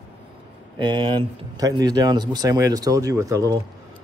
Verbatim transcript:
And tighten these down the same way I just told you, with a little